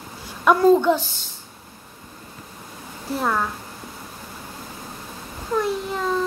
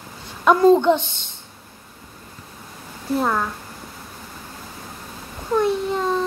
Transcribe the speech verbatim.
Amogus. Ja. Goeie.